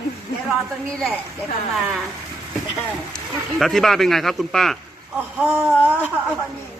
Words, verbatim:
เดี๋ยวรอตรงนี้แหละเดี๋ยวเขามาแล้วที่บ้านเป็นไงครับคุณป้าโอ้โห